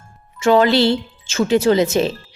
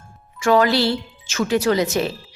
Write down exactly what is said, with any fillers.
trolley ছুটে চলেছে